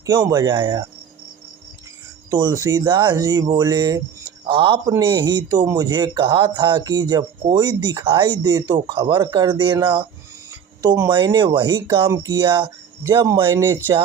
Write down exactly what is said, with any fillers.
क्यों बजाया। तुलसीदास जी बोले, आपने ही तो मुझे कहा था कि जब कोई दिखाई दे तो खबर कर देना, तो मैंने वही काम किया। जब मैंने चा